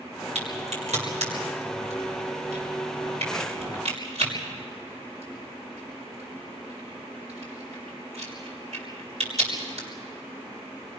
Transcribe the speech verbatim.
(no speech)